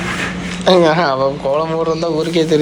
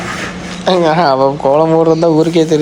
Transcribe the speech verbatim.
எங்கள் அப்போ கோலம் போடுறது தான் ஊருக்கே தெரியும்.